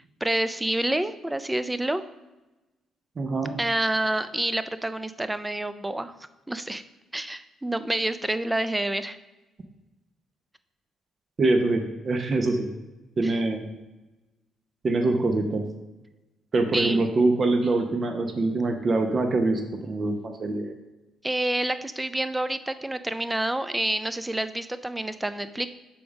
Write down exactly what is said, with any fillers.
predecible, por así decirlo. Ajá. Uh, y la protagonista era medio boba, no sé. No, medio estrés y la dejé de ver. Sí, eso sí, eso sí. Tiene, tiene sus cositas. Pero por ejemplo, Sí. tú, ¿cuál es la última, la última, la última que has visto? Por ejemplo, una serie. Eh, la que estoy viendo ahorita que no he terminado, eh, no sé si la has visto, también está en Netflix.